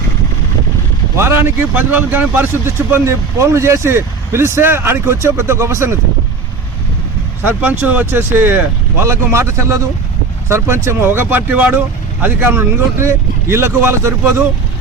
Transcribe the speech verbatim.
వారానికి పది రోజులు కానీ పరిస్థితి సిబ్బంది ఫోన్లు చేసి పిలిస్తే ఆడికి వచ్చే పెద్ద గొప్ప సంగతి. సర్పంచ్ వచ్చేసి వాళ్ళకు మాట చెల్లదు. సర్పంచ్ ఏమో ఒక పార్టీ వాడు, అధికారంలో ఇంకొకటి, వీళ్ళకు వాళ్ళకు సరిపోదు.